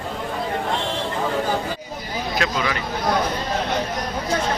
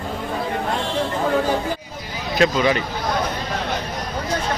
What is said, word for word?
చెప్పు రెడీ.